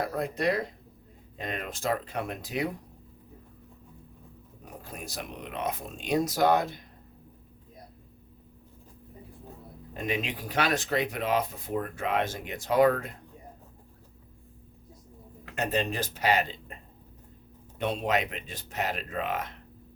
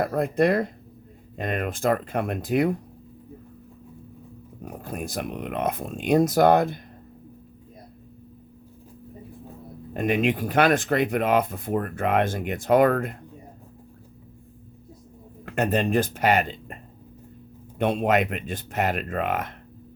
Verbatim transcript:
right there, and it'll start coming to. We'll clean some of it off on the inside. And then you can kind of scrape it off before it dries and gets hard. And then just pat it. Don't wipe it, just pat it dry.